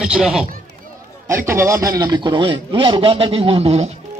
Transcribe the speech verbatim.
bikiraho ariko babamane na mikoro we ruya ruganda rw'inkundura